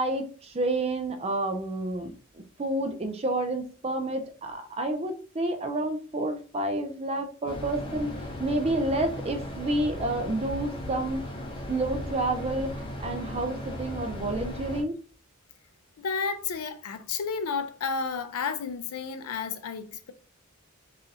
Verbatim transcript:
flight, train, um, food, insurance, permit, uh, I would say around four five lakh per person, maybe less if we uh, do some slow travel and house sitting or volunteering. That's uh, actually not uh, as insane as I expected.